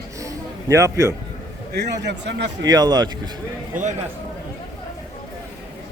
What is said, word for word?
Ne yapıyorsun? İyi hocam, sen nasılsın? İyi Allah'a şükür. Kolay gelsin.